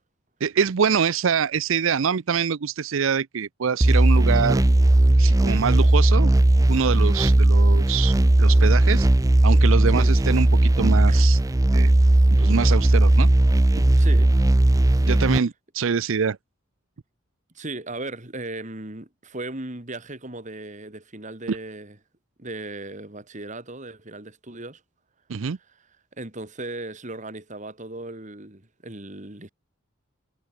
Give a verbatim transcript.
E- Es bueno esa, esa idea, ¿no? A mí también me gusta esa idea de que puedas ir a un lugar así como más lujoso, uno de los, de los de hospedajes, aunque los demás estén un poquito más, eh, pues más austeros, ¿no? Sí, Yo también soy de esa idea. sí, a ver, em, fue un viaje como de, de final de, de bachillerato, de final de estudios. Ujú. Entonces lo organizaba todo el, el